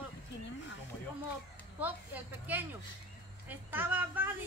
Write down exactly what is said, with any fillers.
como, como pop, el pequeño. Estaba Buddy